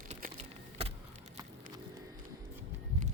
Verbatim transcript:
(no speech)